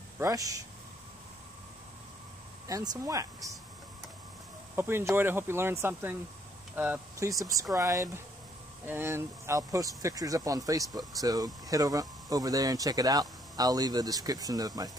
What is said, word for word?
brush, and some wax. Hope you enjoyed it. Hope you learned something. Uh, please subscribe, and I'll post pictures up on Facebook. So head over over there and check it out. I'll leave a description of my